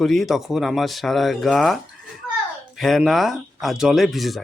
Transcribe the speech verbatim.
করি তখন আমার সারা গা ফেনা আর জলে ভিজে যায়।